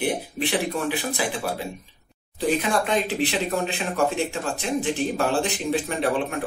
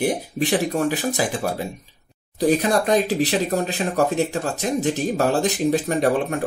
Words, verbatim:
Visa recommendation চাইতে পারবেন। তো এখানে আপনারা একটি ভিসা রিকমেন্ডেশনের কপি দেখতে পাচ্ছেন, যেটি বাংলাদেশ ইনভেস্টমেন্ট ডেভেলপমেন্ট